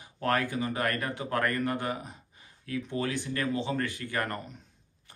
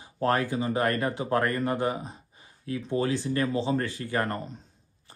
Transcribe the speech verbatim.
വായിക്കുന്നുണ്ട്. അതിനകത്ത് പറയുന്നത് ഈ പോലീസിൻ്റെ മുഖം രക്ഷിക്കാനോ